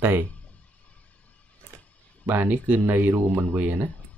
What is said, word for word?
tề bà ní cứ này rùa mình về nữa